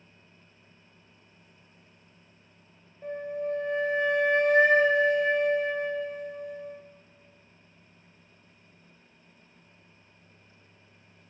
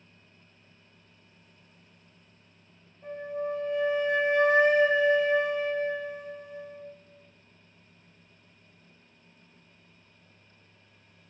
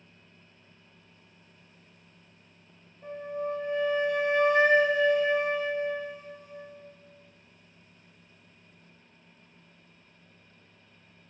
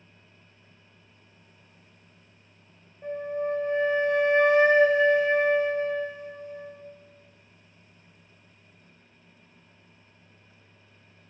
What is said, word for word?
(no speech)